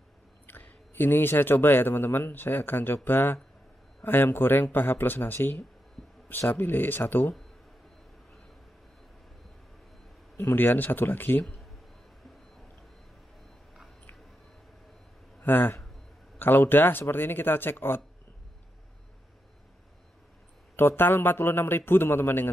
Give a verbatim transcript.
Ini saya coba ya teman-teman. Saya akan coba ayam goreng paha plus nasi. Saya pilih satu. Kemudian satu lagi. Nah, kalau udah seperti ini kita check out. Total empat puluh enam ribu teman-teman dengan